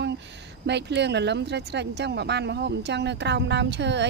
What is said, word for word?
mấy phượng là lâm rất rất chẳng mà ban mà hôm chẳng nơi cao đam chơi